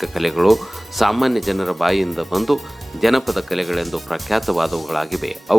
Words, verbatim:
ಕಲೆಗಳು ಸಾಮಾನ್ಯ ಜನರ ಬಾಯಿಯಿಂದ ಬಂದು ಜನಪದ ಕಲೆಗಳೆಂದು ಪ್ರಖ್ಯಾತವಾದವುಗಳಾಗಿವೆ.